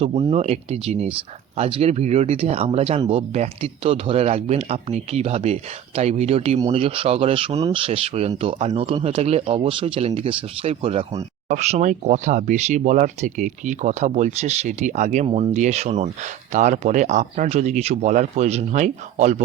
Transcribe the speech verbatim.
গুরুত্বপূর্ণ একটি জিনিস। আজকের ভিডিওটিতে আমরা জানব ব্যক্তিত্ব ধরে রাখবেন আপনি কিভাবে। তাই ভিডিওটি মনোযোগ সহকারে শুনুন শেষ পর্যন্ত। আর নতুন হয়ে থাকলে অবশ্যই চ্যানেলটিকে সাবস্ক্রাইব করে রাখুন। সবসময় কথা বেশি বলার থেকে কি কথা বলছে সেটি আগে মন দিয়ে শুনুন, তারপরে আপনার যদি কিছু বলার প্রয়োজন হয় অল্প